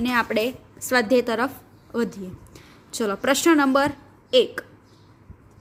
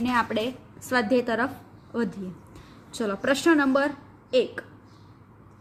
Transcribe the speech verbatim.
ને આપણે સ્વાધ્યાય તરફ વધીએ. ચલો, પ્રશ્ન નંબર એક.